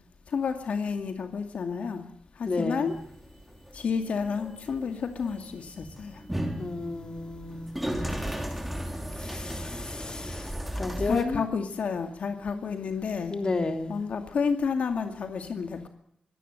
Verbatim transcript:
청각장애인이라고 했잖아요. 하지만 네. 지휘자랑 충분히 소통할 수 있었어요. 음... 잘 가고 있어요. 잘 가고 있는데 네. 뭔가 포인트 하나만 잡으시면 될 것 같아요.